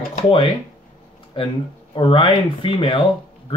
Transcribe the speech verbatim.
koi, an Orion female.